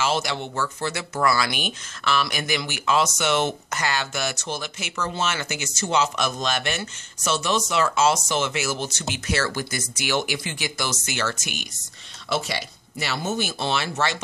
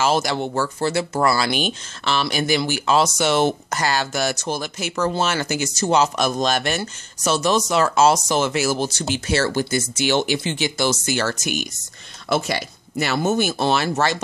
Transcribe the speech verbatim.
that will work for the Brawny. Um, and then we also have the toilet paper one. I think it's two off eleven. So those are also available to be paired with this deal if you get those C R Ts. Okay, now moving on, right